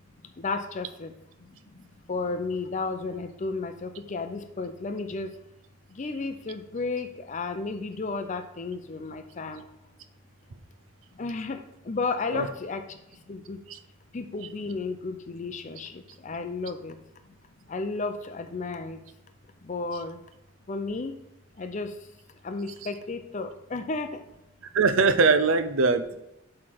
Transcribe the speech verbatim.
That's just it. For me, that was when I told myself, okay, at this point, let me just give it a break and maybe do other things with my time. But I love to actually see good people being in good relationships. I love it. I love to admire it. But for me, I just I'm a spectator. I like that.